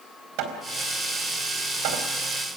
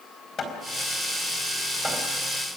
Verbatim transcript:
(no speech)